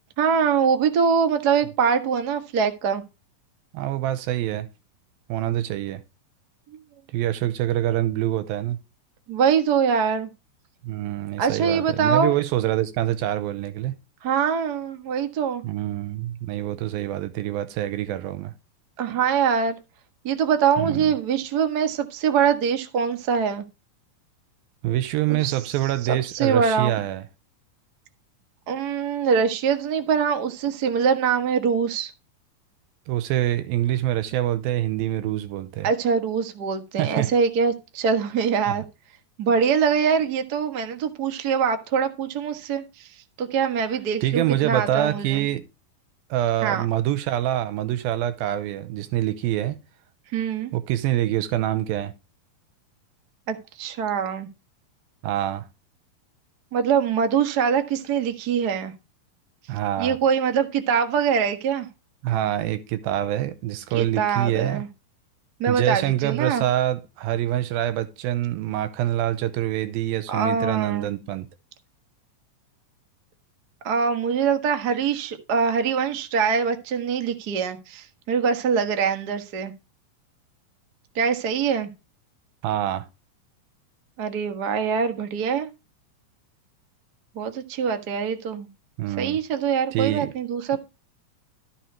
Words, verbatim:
हाँ, वो भी तो मतलब एक पार्ट हुआ ना फ्लैग का। हाँ वो बात सही है, होना तो चाहिए, क्योंकि अशोक चक्र का रंग ब्लू होता है ना। वही तो यार। हम्म, ये सही अच्छा ये बात है, मैं भी बताओ। वही सोच रहा था इसका आंसर चार बोलने के लिए। हाँ वही तो। हम्म, नहीं वो तो सही बात है, तेरी बात से एग्री कर रहा हूँ मैं। हाँ यार, ये तो बताओ मुझे, हम्म, विश्व में सबसे बड़ा देश कौन सा है? विश्व मतलब में सबसे बड़ा देश सबसे बड़ा। रशिया है। हम्म, रशिया तो नहीं, पर हाँ उससे सिमिलर नाम है, रूस। तो उसे इंग्लिश में रशिया बोलते हैं, हिंदी में रूस बोलते अच्छा, रूस बोलते हैं, हैं। ऐसा है क्या? चलो यार। हाँ, बढ़िया लगा यार, ये तो मैंने तो पूछ लिया, अब आप थोड़ा पूछो मुझसे। तो क्या मैं भी देख ठीक है, लूं मुझे कितना बता आता है कि मुझे। अ, हाँ। मधुशाला मधुशाला काव्य जिसने लिखी है, हम्म। वो किसने लिखी है, उसका नाम क्या है? अच्छा, हाँ। मतलब मधुशाला किसने लिखी है? ये हाँ। कोई मतलब किताब वगैरह है क्या? हाँ, एक किताब है जिसको लिखी किताब है। है मैं बता देती जयशंकर हूँ ना। प्रसाद, हरिवंश राय बच्चन, माखनलाल चतुर्वेदी या सुमित्रा आ, नंदन पंत। आ, मुझे लगता है हरीश आ, हरिवंश राय बच्चन ने लिखी है। मेरे को ऐसा लग रहा है अंदर से। क्या ये सही है? हाँ। अरे वाह यार, बढ़िया है। बहुत अच्छी बात है यार ये तो। हम्म। सही, चलो यार कोई बात ठीक। नहीं, दूसरा।